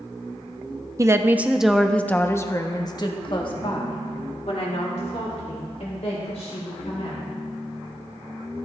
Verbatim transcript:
He led me to the door of his daughter's room, and stood close by, when I knocked softly, and begged that she would come out.